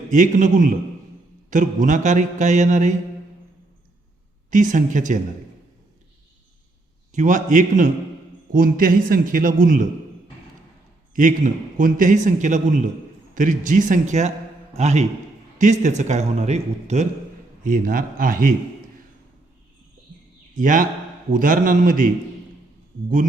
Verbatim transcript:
एक न गुणलं तर गुणाकारी काय येणार आहे, ती संख्याच येणार आहे. किंवा एकनं कोणत्याही संख्येला गुणलं एकनं कोणत्याही संख्येला गुणलं तरी जी संख्या आहे तेच त्याचं काय होणार आहे, उत्तर येणार आहे. या उदाहरणांमध्ये गुण